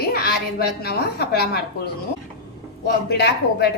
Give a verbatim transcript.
ಆರಿದ ಬಳಕ ನಾವು ಹಪ್ಪಳ ಮಾಡ್ಕೊಳ್ಳೋನು ಬಿಡಾಕ ಹೋಗ್ಬೇಡ್ರಿ